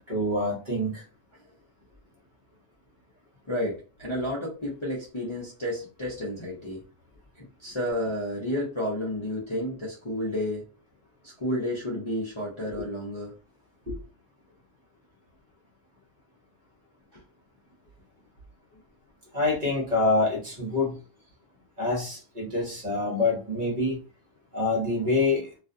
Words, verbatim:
to uh, think. Right, and a lot of people experience test test anxiety. It's a real problem. Do you think the school day school day should be shorter or longer? I think uh, it's good as it is, uh, but maybe uh, the way